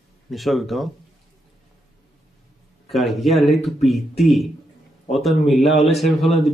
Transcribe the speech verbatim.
Μισό λεπτό. Καρδιά λέει του ποιητή. Όταν μιλάω λες θέλω να την